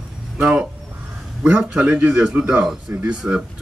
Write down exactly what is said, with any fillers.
Now, we have challenges, there's no doubt, in this uh,